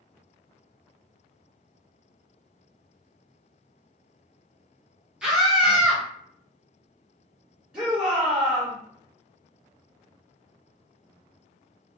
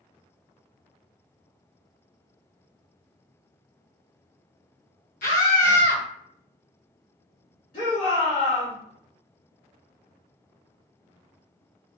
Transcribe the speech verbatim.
To, uh...